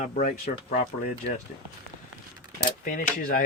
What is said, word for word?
My brakes are properly adjusted. That finishes. I